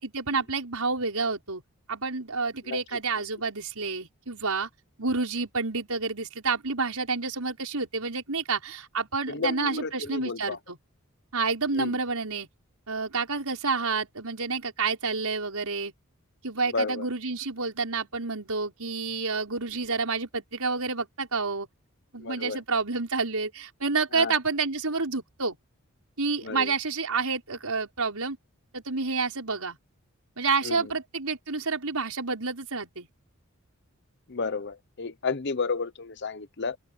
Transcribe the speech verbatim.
तिथे पण आपला एक भाव वेगळा होतो. आपण अ, तिकडे एखादे नक्कीच, आजोबा नक्कीच. दिसले किंवा गुरुजी, पंडित वगैरे दिसले, तर आपली भाषा त्यांच्यासमोर कशी होते म्हणजे एक नाही का, आपण एकदम त्यांना असे प्रश्न नम्रतेने बोलतो आपण. विचारतो. हां, एकदम हं, नम्रपणाने अ, "काका कसं आहात?" म्हणजे नाही का, "काय चाललंय?" वगैरे किंवा एखाद्या बरोबर. गुरुजींशी बोलताना आपण म्हणतो, की अ, "गुरुजी जरा माझी पत्रिका वगैरे बघता का हो? खूप म्हणजे असे बरोबर. प्रॉब्लेम चालू आहेत." म्हणजे नकळत हां, आपण त्यांच्यासमोर झुकतो, की माझे बरोबर. असे-असे आहेत प्रॉब्लेम, तर तुम्ही हे असं बघा. म्हणजे अशा हं, प्रत्येक व्यक्तीनुसार आपली भाषा बदलतच राहते. बरोबर. हे अगदी बरोबर तुम्ही सांगितलं.